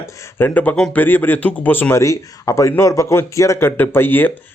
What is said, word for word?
ரெண்டு பக்கம் பெரிய பெரிய தூக்கு போசு மாதிரி, அப்புறம் இன்னொரு பக்கம் கீரைக்கட்டு பைய,